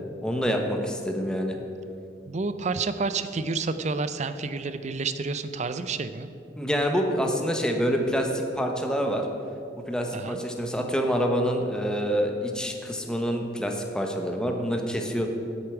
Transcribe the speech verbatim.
Onu da yapmak istedim yani. Bu parça parça figür satıyorlar, sen figürleri birleştiriyorsun tarzı bir şey mi? Yani bu aslında şey, böyle plastik parçalar var. Bu plastik Aha. parça işte, mesela atıyorum arabanın e, iç kısmının plastik parçaları var. Bunları kesiyor